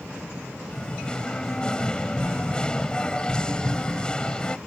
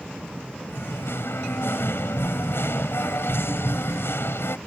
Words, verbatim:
(no speech)